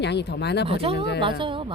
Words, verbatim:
양이 더 많아 버리는 거예요. 맞아요, 맞아요.